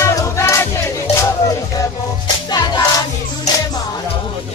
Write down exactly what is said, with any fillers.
(no speech)